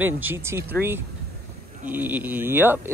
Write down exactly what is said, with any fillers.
In G T three, yup.